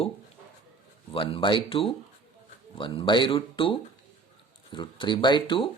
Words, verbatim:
one by two, one by root two, root three by two,